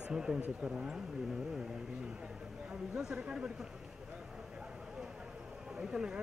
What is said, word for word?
అని చెప్పారా నేను ఎవరు విజువల్స్ రికార్డ్ పెట్టుకో అయితే